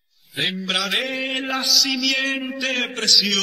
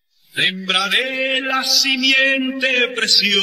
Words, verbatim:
Sembraré la simiente preciosa